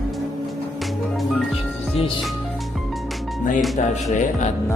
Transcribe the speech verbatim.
Значит, здесь на этаже одна